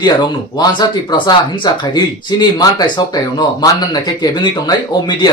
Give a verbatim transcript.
Dia rong nu wan sa ti prasa hinsa khai di sini man tai sok tai no man nan na ke ke bengi tong nai o media